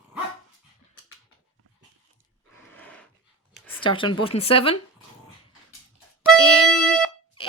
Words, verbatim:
Start on button seven. In